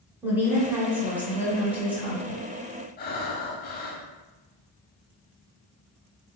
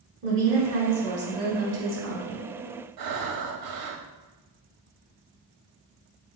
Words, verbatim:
Living in a private source, no note to discard.